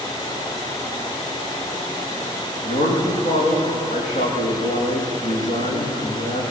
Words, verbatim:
In order to follow, our shop is always designed